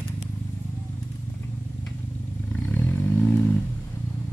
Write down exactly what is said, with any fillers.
(no speech)